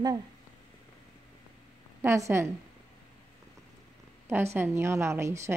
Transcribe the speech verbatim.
那大婶，大婶，你又老了一岁。